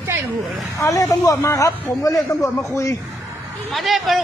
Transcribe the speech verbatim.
แจ้งตำรวจเลยอ่าเรียกตำรวจมาครับผมก็เรียกตำรวจมาคุยมาได้ไป